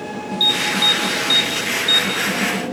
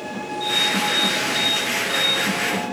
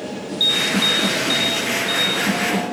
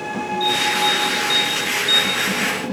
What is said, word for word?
(no speech)